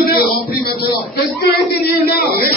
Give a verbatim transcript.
我不明白对吧？这是对的，你呢？